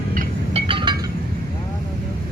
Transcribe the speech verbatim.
(no speech)